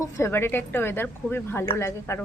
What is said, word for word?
খুব ফেভারিট একটা ওয়েদার, খুবই ভালো লাগে কারণ